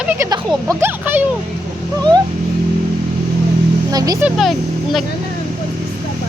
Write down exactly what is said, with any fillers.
Sabi ka dako, baga kayo. Oo. Naglisod na, nag...